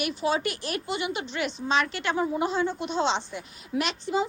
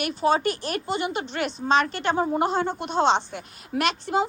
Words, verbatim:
এই forty eight পর্যন্ত dress market আমার মনে হয় না কোথাও আছে, ম্যাক্সিমাম